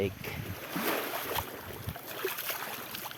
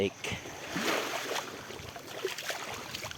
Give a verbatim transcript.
Lake.